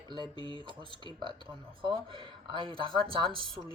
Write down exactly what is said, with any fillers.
ლები იყოს კი ბატონო, ხო? აი რაღაც ძალიან სული